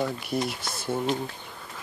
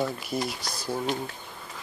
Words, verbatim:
gitsin.